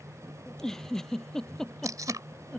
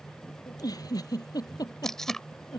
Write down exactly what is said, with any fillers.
(no speech)